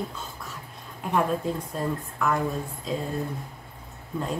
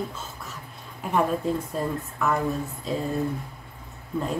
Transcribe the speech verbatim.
Oh God, I've had that thing since I was in ninth